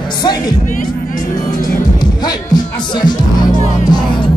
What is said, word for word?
Sing it. Hey, I said, I want more.